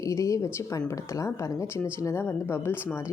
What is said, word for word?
இதையே வச்சு பயன்படுத்தலாம். பாருங்கள், சின்ன சின்னதாக வந்து பபிள்ஸ் மாதிரி